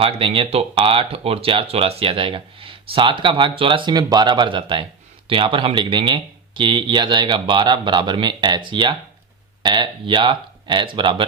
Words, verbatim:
भाग देंगे तो आठ और चार चौरासी आ जाएगा। सात का भाग चौरासी में बारह बार जाता है, तो यहाँ पर हम लिख देंगे कि यह आ जाएगा बारह बराबर में एच या ए या एच बराबर